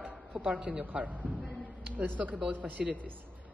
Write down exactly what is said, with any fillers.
for parking your car. Let's talk about facilities.